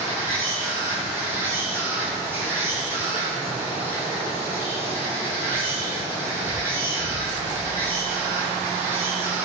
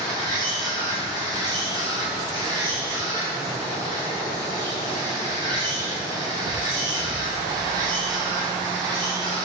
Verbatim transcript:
(no speech)